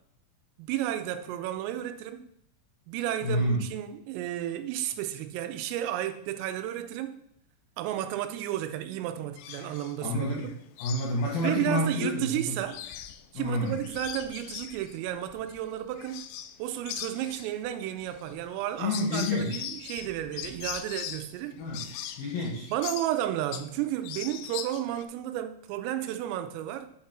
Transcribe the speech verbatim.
Bir ayda programlamayı öğretirim. Bir ayda bu Hmm. işin e, iş spesifik yani işe ait detayları öğretirim. Ama matematik iyi olacak yani iyi matematik bilen anlamında söylüyorum. Anladım. Anladım. Ve Matematik biraz da mantığı. yırtıcıysa ki matematik Hmm. zaten bir yırtıcılık gerektirir. Yani matematik onlara bakın o soruyu çözmek için elinden geleni yapar. Yani o aslında arkada bir şey de verir, irade de gösterir. Ha, ilginç. Bana o adam lazım. Çünkü benim programın mantığında da problem çözme mantığı var.